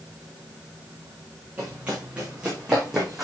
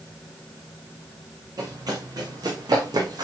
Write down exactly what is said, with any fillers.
(no speech)